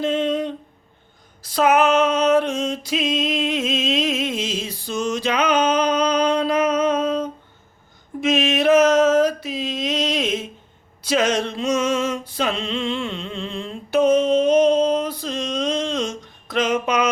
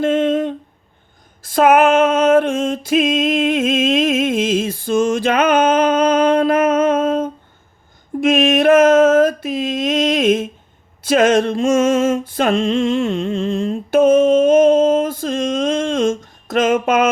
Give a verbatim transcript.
सारथी सुजाना बिरती चर्म संतोष कृपा।